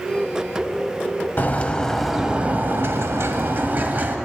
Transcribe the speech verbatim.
(no speech)